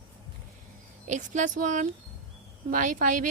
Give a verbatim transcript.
x plus one by five x